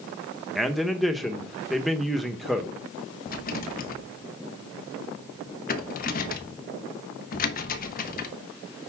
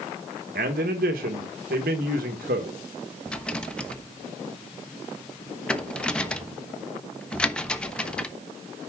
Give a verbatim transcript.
And in addition, they've been using code.